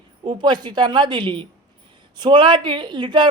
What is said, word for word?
उपस्थितांना दिली. सोळा लिटर